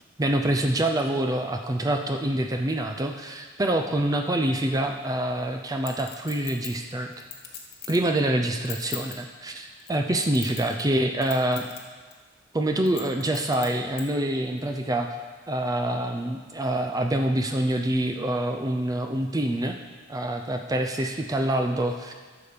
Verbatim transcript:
Mi hanno preso già al lavoro a contratto indeterminato, però con una qualifica eh, chiamata pre-registered, prima della registrazione. Eh, che significa? Che eh, come tu eh, già sai, eh, noi in pratica eh, eh, abbiamo bisogno di eh, un, un PIN eh, per per essere iscritti all'albo